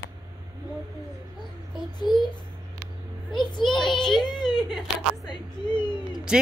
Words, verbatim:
Sai cheese. Sai cheese. Sai cheese.